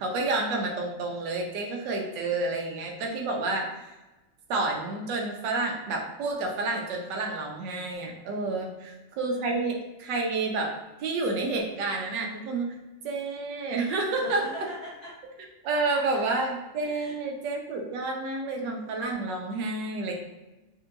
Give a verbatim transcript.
เขาก็ย้อนกลับมาตรงๆเลยเจ๊ก็เคยเจออะไรอย่างเงี้ยก็ที่บอกว่าสอนจนฝรั่งแบบพูดกับฝรั่งจนฝรั่งร้องไห้อ่ะเออคือใครใครแบบที่อยู่ในเหตุการณ์นั้นน่ะทุกคนเจ๊เออแบบว่าเจ๊เจ๊สุดยอดมากเลยทำฝรั่งร้องไห้เลย